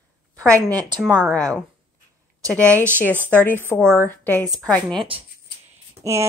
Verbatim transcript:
pregnant tomorrow. Today she is thirty-four days pregnant. And